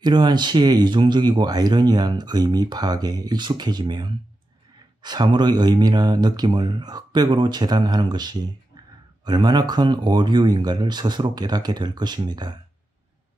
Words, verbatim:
이러한 시의 이중적이고 아이러니한 의미 파악에 익숙해지면 사물의 의미나 느낌을 흑백으로 재단하는 것이 얼마나 큰 오류인가를 스스로 깨닫게 될 것입니다.